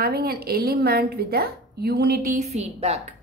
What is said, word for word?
having an element with a unity feedback.